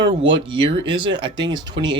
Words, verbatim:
What year is it? I think it's twenty